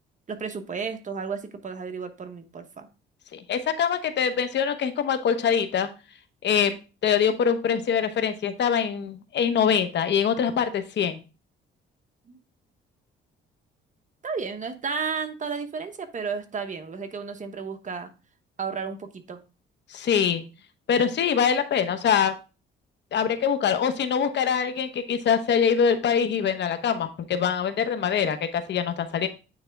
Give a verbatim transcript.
los presupuestos, algo así que puedas averiguar por mí, porfa. Sí, esa cama que te menciono que es como acolchadita, eh, te lo digo por un precio de referencia, estaba en, en noventa y en otras partes cien. Está bien, no es tanto la diferencia, pero está bien. Yo sé que uno siempre busca ahorrar un poquito. Sí, pero sí, vale la pena, o sea, habría que buscar, o si no, buscar a alguien que quizás se haya ido del país y venda la cama, porque van a vender de madera, que casi ya no están saliendo.